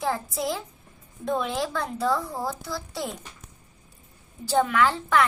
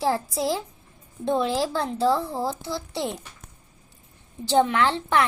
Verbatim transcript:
त्याचे डोळे बंद होत होते. जमाल पाणी